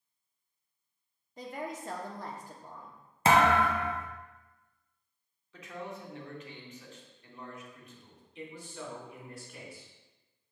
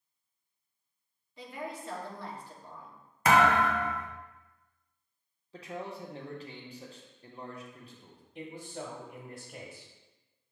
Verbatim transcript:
They very seldom lasted long. But Charles had never attained such enlarged principles. It was so in this case.